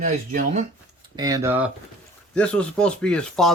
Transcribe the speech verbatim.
Nice gentleman. And uh, this was supposed to be his father.